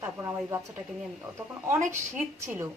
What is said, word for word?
তারপর আমার এই বাচ্চাটাকে নিয়ে, তখন অনেক শীত ছিল,